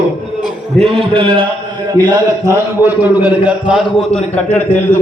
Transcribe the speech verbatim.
దేవుని పిల్లరా ఇలాగ తాగుబోతుడు కనుక తాగుబోతుని కట్టడి తెలియదు